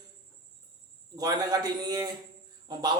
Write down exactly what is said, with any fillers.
গয়নাগাটি নিয়ে বাবা